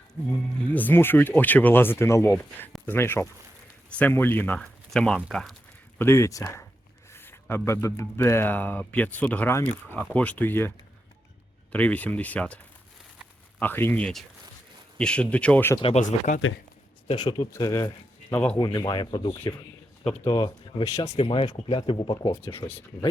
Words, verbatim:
змушують очі вилазити на лоб. Знайшов. Семоліна. Це мамка. Подивіться. п'ятсот грамів, а коштує три вісімдесят. Охренеть. І ще до чого ще треба звикати, це те, що тут е, на вагу немає продуктів. Тобто весь час ти маєш купляти в упаковці щось.